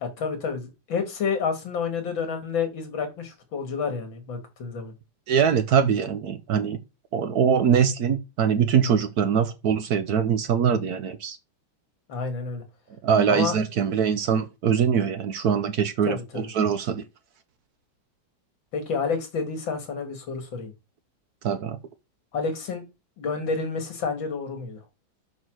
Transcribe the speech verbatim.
Ya tabii tabii. Hepsi aslında oynadığı dönemde iz bırakmış futbolcular yani baktığın zaman. Yani tabii yani hani o, o neslin hani bütün çocuklarına futbolu sevdiren insanlardı yani hepsi. Aynen öyle. Hala Ama izlerken bile insan özeniyor yani şu anda keşke öyle tabii tabii. futbolcular olsa diye. Peki Alex dediysen sana bir soru sorayım. Tabii abi. Alex'in gönderilmesi sence doğru muydu?